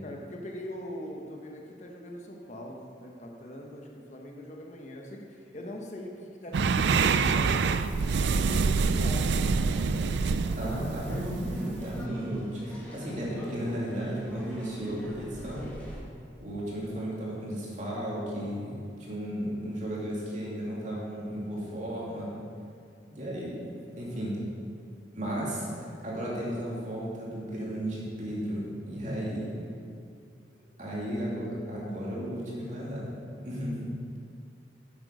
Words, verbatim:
Cara, porque eu peguei o... tô vendo aqui, tá jogando São Paulo, tá empatando, acho que o Flamengo joga amanhã. Eu, sei que... eu não sei o que, que tá Tá, tá. Assim, né, porque na realidade, quando começou a competição, o time do Flamengo tava com desfalque, tinha um, uns jogadores que ainda não estavam em boa forma, e aí, enfim. Mas, agora temos a volta do grande Pedro, e aí, aí agora, agora o time vai andar.